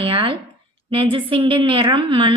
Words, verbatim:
ആയാൽ നജസിന്റെ നിറം, മണം